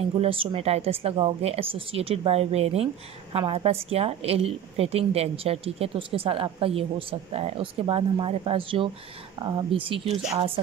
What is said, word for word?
Angular stomatitis लगाओगे associated bye wearing हमारे पास क्या इल फिटिंग डेंचर, ठीक है, तो उसके साथ आपका ये हो सकता है। उसके बाद हमारे पास जो बी सी क्यूज़ आ सकते